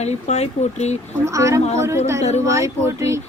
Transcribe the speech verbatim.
அழிப்பாய் போற்றி. ஆரம் பொருள் தருவாய் போற்றி.